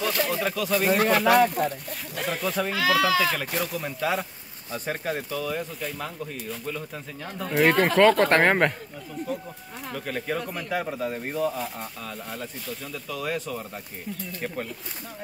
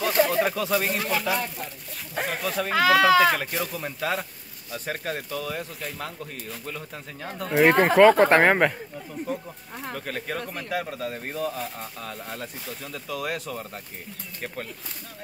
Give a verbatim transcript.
Otra, otra cosa bien importante, otra cosa bien importante que le quiero comentar acerca de todo eso, que hay mangos y don Will los está enseñando. Necesito un coco también, ¿ves? No es un coco. Ajá. Lo que les quiero comentar, ¿verdad? Debido a, a, a, a la situación de todo eso, ¿verdad? Que, que pues...